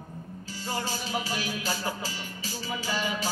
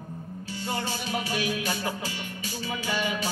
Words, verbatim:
rồi rồi bằng tình cả tộc tộc chúng mình